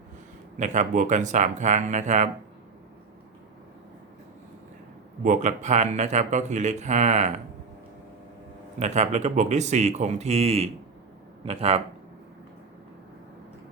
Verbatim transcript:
นะครับบวกกันสามครั้งนะครับบวกหลักพันนะครับก็คือเลขห้านะครับแล้วก็บวกด้วยสี่คงที่นะครับ